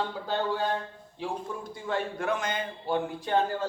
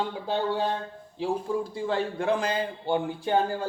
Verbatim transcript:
बताया हुआ है। ये ऊपर उड़ती वायु गर्म है और नीचे आने वाली